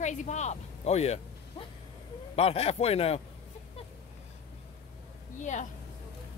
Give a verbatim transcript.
Crazy Bob. Oh yeah. About halfway now. Yeah.